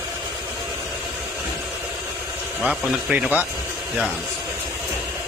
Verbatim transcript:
Wah, pag nag-pray na ka, yan.